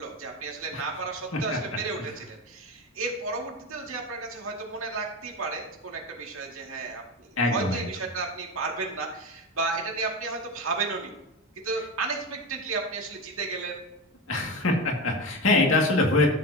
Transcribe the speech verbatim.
যে আপনি আসলে না পারা সত্ত্বেও আসলে পেরে উঠেছিলেন। এর পরবর্তীতেও যে আপনার কাছে হয়তো মনে লাগতেই পারে কোন একটা বিষয় যে হ্যাঁ আপনি হয়তো এই বিষয়টা আপনি পারবেন না বা এটা নিয়ে আপনি হয়তো ভাবেনওনি, কিন্তু আনএক্সপেক্টেডলি আপনি আসলে জিতে গেলেন। হ্যাঁ, এটা আসলে হয়ে